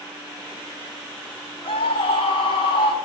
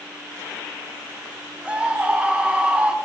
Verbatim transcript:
(no speech)